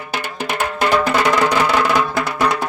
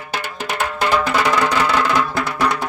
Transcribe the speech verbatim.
(no speech)